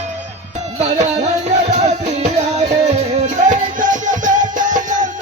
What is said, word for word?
बड़ा रंग रासी आहे